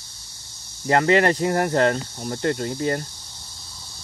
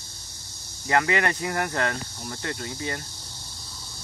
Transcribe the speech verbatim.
两边的新生层我们对准一边。